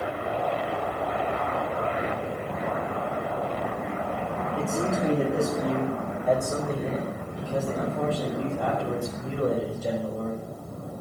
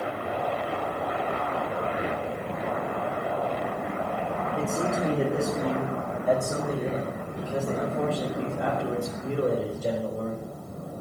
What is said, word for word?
It seemed to me that this view had something in it, because the unfortunate youth afterwards mutilated his genital organ.